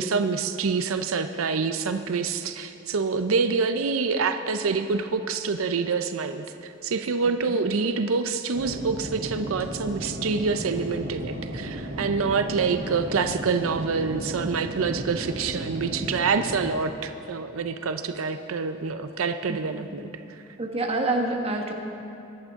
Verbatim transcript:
some mystery, some surprise, some twist. So they really act as very good hooks to the reader's mind. So if you want to read books, choose books which have got some mysterious element in it, and not like uh, classical novels or mythological fiction, which drags a lot uh, when it comes to character, you know, character development. Okay, I'll, I'll, I'll